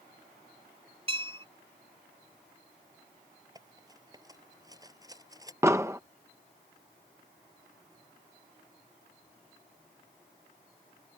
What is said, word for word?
(no speech)